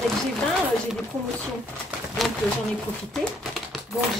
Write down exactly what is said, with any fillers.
Avec G vingt, euh, j'ai des promotions, donc euh, j'en ai profité. Donc